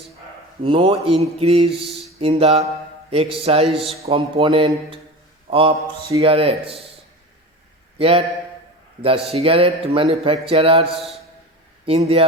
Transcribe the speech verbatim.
no increase in the excise component of cigarettes. Yet the cigarette manufacturers in their